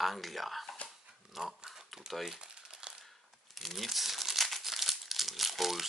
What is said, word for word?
Anglia. No, tutaj nic. Zespołu już